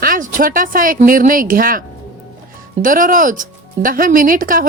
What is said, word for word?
आज छोटासा एक निर्णय घ्या. दररोज दहा मिनिट का